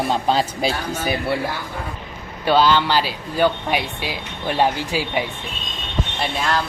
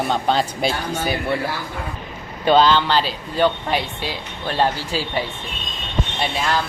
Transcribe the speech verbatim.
આમાં પાંચ બાકી છે બોલો. તો આ અમારે લોકભાઈ છે, ઓલા વિજયભાઈ છે, અને આ